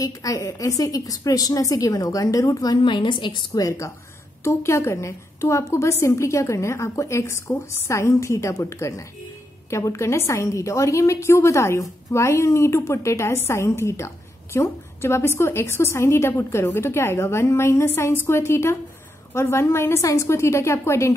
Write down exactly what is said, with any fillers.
एक ऐसे एक्सप्रेशन ऐसे गिवन होगा under root one minus x square का, तो क्या करना है, तो आपको बस सिंपली क्या करना है, आपको एक्स को साइन थीटा पुट करना है। क्या पुट करना है, साइन थीटा। और ये मैं क्यों बता रही हूँ, why you need to put it as sine theta, क्यों, जब आप इसको एक्स को साइन थीटा पुट करोगे तो क्या आएगा, one minus sine square theta, और one minus sine square theta की आपको आइडेंटिटी